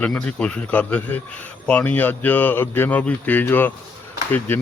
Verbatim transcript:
ਲੰਘਣ ਦੀ ਕੋਸ਼ਿਸ਼ ਕਰਦੇ ਸੀ। ਪਾਣੀ ਅੱਜ ਅੱਗੇ ਨਾਲ ਵੀ ਤੇਜ਼ ਆ ਤੇ